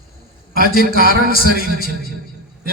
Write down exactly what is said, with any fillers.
આ જે કારણ શરીર છે